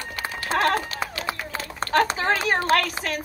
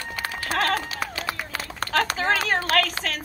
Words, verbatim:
have a thirty-year license